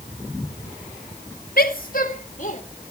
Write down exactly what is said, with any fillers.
Mister